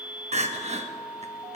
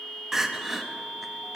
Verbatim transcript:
(no speech)